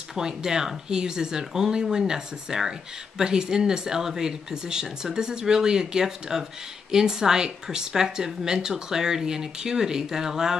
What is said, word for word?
point down. He uses it only when necessary, but he's in this elevated position. So this is really a gift of insight, perspective, mental clarity, and acuity that allows